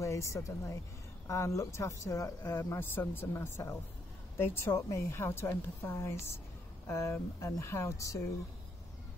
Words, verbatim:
suddenly and looked after uh, my sons and myself. They taught me how to empathise um, and how to